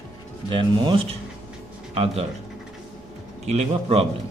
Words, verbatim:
দেন most other কি লিখবা problem